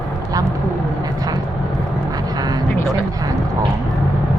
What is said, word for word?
ลำพูนนะคะมาทางเส้นทางของ